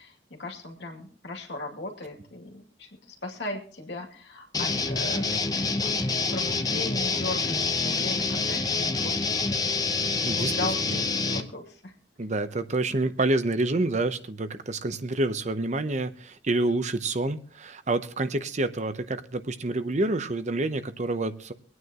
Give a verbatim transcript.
Мне кажется, он прям хорошо работает и, в общем-то, спасает тебя от, э, пробуждения дёрганости во время, когда ты устал Действительно. и выругался. Да, это это очень полезный режим, да, чтобы как-то сконцентрировать свое внимание или улучшить сон. А вот в контексте этого ты как-то, допустим, регулируешь уведомления, которые вот